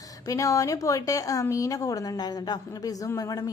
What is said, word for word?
പിന്നെ ഓന് പോയിട്ട് മീനൊക്കെ കൊടുക്കുന്നുണ്ടായിരുന്നു കേട്ടോ. അപ്പോൾ ഇസും ഉമ്മയും കൂടെ